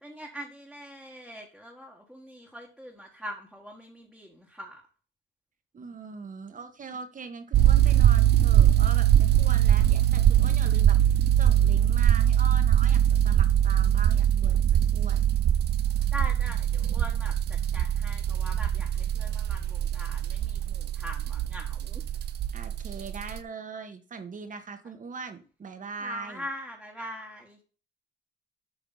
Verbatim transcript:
เป็นงานอดิเรกแล้วก็พรุ่งนี้ค่อยตื่นมาทำเพราะว่าไม่มีบิลค่ะอืมโอเคโอเคงั้นคุณอ้วนไปนอนเถอะอ้อแบบไม่กวนแล้วเดี๋ยวแต่คุณอ้วนอย่าลืมแบบส่งลิงก์มาให้อ้อนะอ้ออยากจะสมัครตามบ้างอยากรวยเหมือนคุณอ้วนได้ได้เดี๋ยวอ้วนแบบจัดการให้เพราะว่าแบบอยากให้เพื่อนมารันวงการไม่มีหมู่ทำอ่ะเหงาโอเคได้เลยฝันดีนะคะคุณอ้วนบ๊ายบาค่ะยบ๊ายบาย